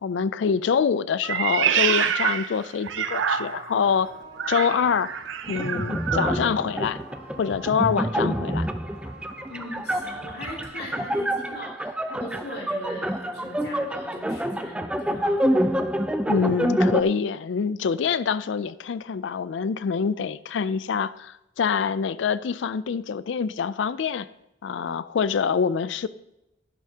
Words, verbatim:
我们可以周五的时候，周五晚上坐飞机过去，然后周二嗯早上回来，或者周二晚上回来。嗯，可以，酒店到时候也看看吧，我们可能得看一下在哪个地方订酒店比较方便啊、呃，或者我们是